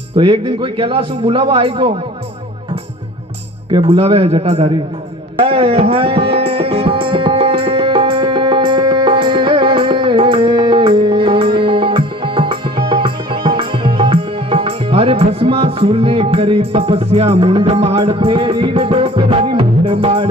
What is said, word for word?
तो एक दिन कोई कैलाश में बुलावा आई को के बुलावे जटाधारी अरे भस्मासुर ने करी तपस्या मुंड माड़ फेरी डोकरी मुंड माड़